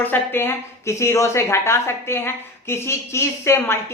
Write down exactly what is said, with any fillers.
सकते हैं, किसी रो से घटा सकते हैं, किसी चीज से मल्टी